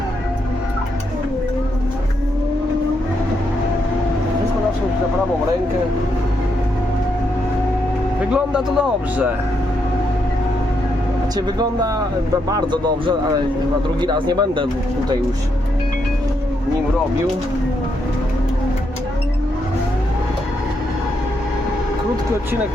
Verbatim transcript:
Na prawą rękę. Wygląda to dobrze. Znaczy wygląda bardzo dobrze, ale na drugi raz nie będę tutaj już nim robił. Krótki odcinek